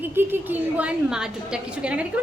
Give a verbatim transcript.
কি কি কিনবো আর মা টুকটাক কিছু কেনাকাটি